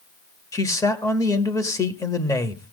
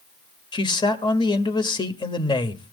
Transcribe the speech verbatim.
She sat on the end of a seat in the nave,